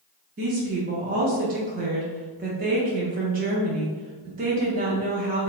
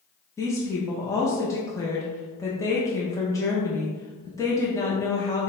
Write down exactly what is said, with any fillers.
These people also declared that they came from Germany, but they did not know how